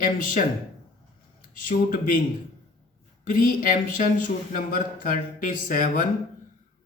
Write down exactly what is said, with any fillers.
एम्शन shoot Bing pre एम्शन shoot number thirty seven